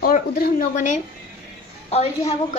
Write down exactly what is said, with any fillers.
और उधर हम लोगों ने ऑयल जो है वो